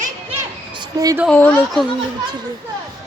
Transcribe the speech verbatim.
Neydi ağın okulunu bitiriyor.